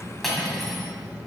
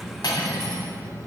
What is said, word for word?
(no speech)